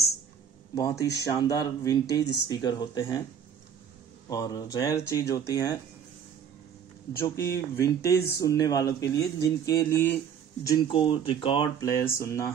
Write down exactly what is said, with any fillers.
बहुत ही शानदार vintage speaker होते हैं और रेयर चीज होती है जो कि विंटेज सुनने वालों के लिए, जिनके लिए जिनको रिकॉर्ड प्लेयर सुनना